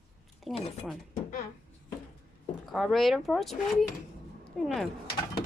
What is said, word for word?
I think in the front. Mm. Carburetor parts, maybe? I don't know.